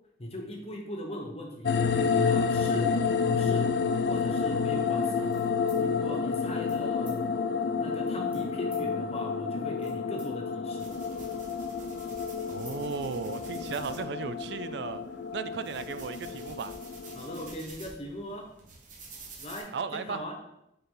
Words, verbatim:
你就一步一步的问我问题，我可以回答是、不是，或者是没有关系。如果你猜的那个汤底偏远的话，我就会给你更多的提示。哦，听起来好像很有趣呢。那你快点来给我一个题目吧。好的，我给你一个题目哦。来，好，来吧。